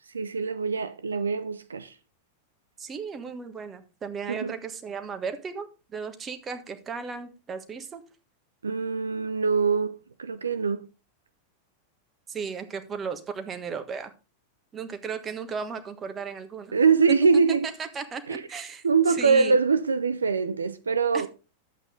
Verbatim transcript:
Sí, sí, la voy a, la voy a buscar. Sí, es muy, muy buena. También hay otra que se llama Vértigo, de dos chicas que escalan. ¿La has visto? Mm, no, creo que no. Sí, es que por los, por el género, vea. Nunca, creo que nunca vamos a concordar en alguno. Sí, un poco de los Sí, gustos diferentes, pero